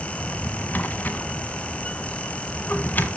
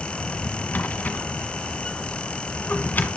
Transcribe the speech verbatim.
(no speech)